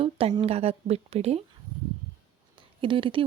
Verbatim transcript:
ತಣ್ಣಗಾಗಕ್ಕೆ ಬಿಟ್ಬಿಡಿ. ಇದು ಈ ರೀತಿ